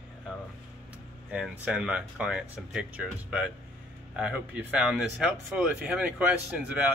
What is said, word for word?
um, and send my client some pictures. But I hope you found this helpful. If you have any questions about